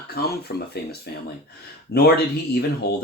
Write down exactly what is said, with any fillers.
come from a famous family, nor did he even hold